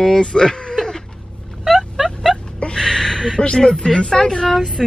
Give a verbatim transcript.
C'est pas grave.